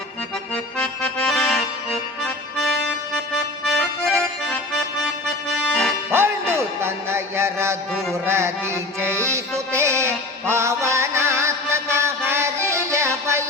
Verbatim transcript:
ಕೊಂಡು ತನ್ನಯರ ದೂರದಿ ಜಯಿಸುತ್ತೆ ಪವನಾತ್ಮಕ ಹರಿಯ ಬೈ